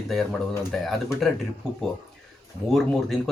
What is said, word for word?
ತಯಾರು ಮಾಡೋದು ಅಂತ. ಅದು ಬಿಟ್ಟರೆ ಡ್ರಿಪ್ ಉಪ್ಪು ಮೂರು ಮೂರು ದಿನಕ್ಕೂ